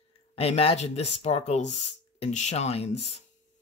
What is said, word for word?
I imagine this sparkles and shines.